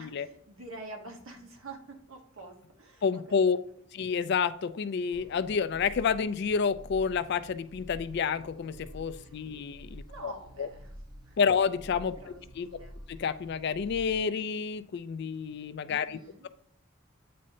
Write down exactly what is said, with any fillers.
Direi abbastanza opposto. Un po' sì, esatto. Quindi oddio, non è che vado in giro con la faccia dipinta di bianco come se fossi il No, beh, però diciamo prediligo appunto i capi magari neri, quindi magari Mh-mh.